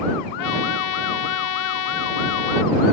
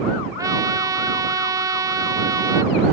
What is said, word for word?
(no speech)